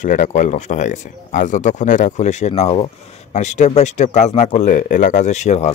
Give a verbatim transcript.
আসলে এটা কয়েল নষ্ট হয়ে গেছে। আর যতক্ষণ এটা খুলে শিওর না হবো, মানে স্টেপ বাই স্টেপ কাজ না করলে এলাকা যে শিওর হওয়া